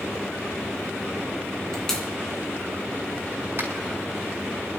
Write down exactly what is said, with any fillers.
(no speech)